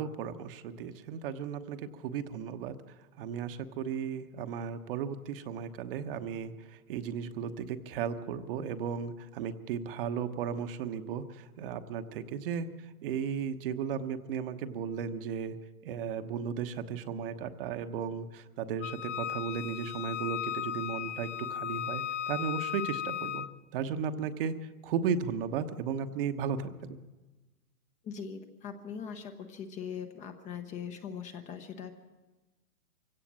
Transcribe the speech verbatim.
পরামর্শ দিয়েছেন, তার জন্য আপনাকে খুবই ধন্যবাদ। আমি আশা করি আমার পরবর্তী সময়কালে আমি এই জিনিসগুলোর দিকে খেয়াল করব এবং আমি একটি ভালো পরামর্শ নিব আপনার থেকে, যে এই যেগুলো আমি আপনি আমাকে বললেন যে বন্ধুদের সাথে সময় কাটা এবং তাদের সাথে কথা বলে নিজের সময়গুলো কেটে যদি মনটা একটু খালি হয়, তা আমি অবশ্যই চেষ্টা করব। তার জন্য আপনাকে খুবই ধন্যবাদ এবং আপনি ভালো থাকবেন। জি, আপনিও আশা করছি যে আপনার যে সমস্যাটা সেটা